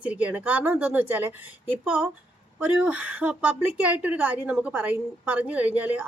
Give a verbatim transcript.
ിരിക്കുകയാണ്. കാരണം എന്താണെന്ന് വെച്ചാൽ ഇപ്പോൾ ഒരു പബ്ലിക്കായിട്ടൊരു കാര്യം നമുക്ക് പറയ പറഞ്ഞു കഴിഞ്ഞാൽ